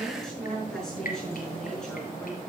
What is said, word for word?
Manifestation of nature.